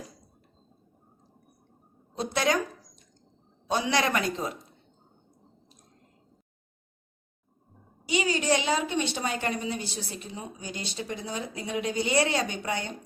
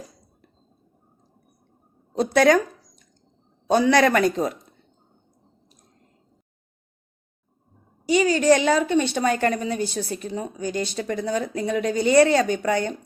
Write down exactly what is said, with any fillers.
ഉത്തരം ഒന്നര മണിക്കൂർ. ഈ വീഡിയോ എല്ലാവർക്കും ഇഷ്ടമായി കാണുമെന്ന് വിശ്വസിക്കുന്നു. വീഡിയോ ഇഷ്ടപ്പെടുന്നവർ നിങ്ങളുടെ വിലയേറിയ അഭിപ്രായം